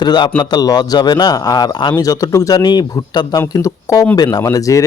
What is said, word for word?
সেক্ষেত্রে আপনার তো লস যাবে না। আর আমি যতটুকু জানি ভুট্টার দাম কিন্তু কমবে না, মানে যে